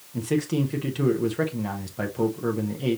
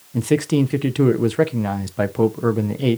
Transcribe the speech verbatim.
In sixteen fifty-two it was recognized by Pope Urban the eighth